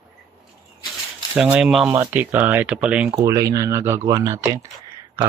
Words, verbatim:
So ngayon mga matik, uh, ito pala yung kulay na nagagawa natin.